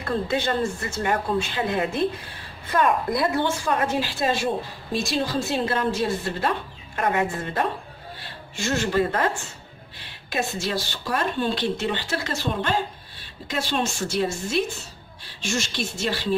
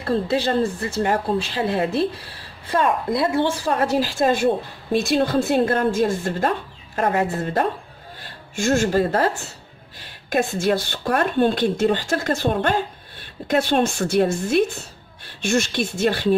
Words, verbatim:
كنت ديجا نزلت معكم شحال هذه. فلهاد الوصفه غادي نحتاجو مئتين وخمسين غرام ديال الزبده، ربعه الزبده، جوج بيضات، كاس ديال السكر، ممكن ديروا حتى الكاس وربع، كاس ونص ديال الزيت، جوج كيس ديال خميره